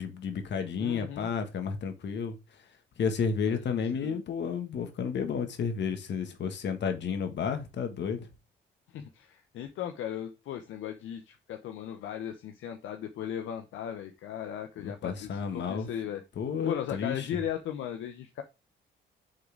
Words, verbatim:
de, de bicadinha, Uhum. pá, ficar mais tranquilo. Porque a cerveja também me, pô, vou ficando bem bom de cerveja. Se, se fosse sentadinho no bar, tá doido. Então, cara, eu- pô, esse negócio de tipo, ficar tomando vários assim, sentado, depois levantar, velho. Caraca, eu Vou já passei isso passar no começo mal. aí, velho. Pô, Pô, nossa cara é triste. direto, mano. Às vezes a gente fica